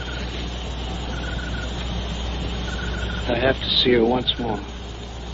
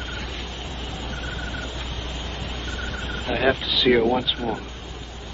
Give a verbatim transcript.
I have to see her once more.